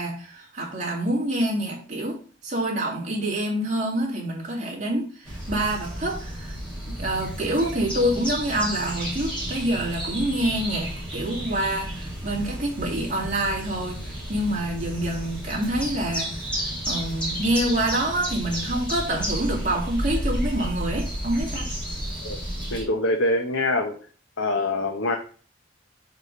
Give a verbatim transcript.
hoặc là muốn nghe nhạc kiểu sôi động E D M hơn á, thì mình có thể đánh bar và club. Uh, kiểu thì tôi cũng giống như ông là hồi trước tới giờ là cũng nghe nhạc kiểu qua bên các thiết bị online thôi, nhưng mà dần dần cảm thấy là uh, nghe qua đó thì mình không có tận hưởng được bầu không khí chung với mọi người ấy. Ông thấy sao? Mình cũng thấy thế, nghe uh, ngoài